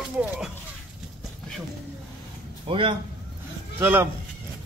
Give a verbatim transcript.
हो गया, चल अब